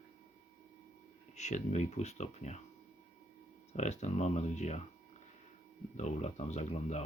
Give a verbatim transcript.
siedem i pół stopnia. To jest ten moment, gdzie ja do ula tam zaglądałem.